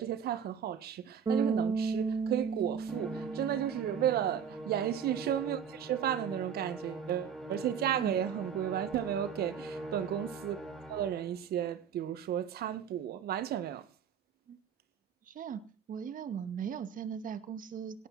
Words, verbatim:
这些菜很好吃，那就是能吃，可以果腹，真的就是为了延续生命去吃饭的那种感觉，而且价格也很贵，完全没有给本公司工作的人一些比如说餐补，完全没有。这样，我因为我没有现在在公司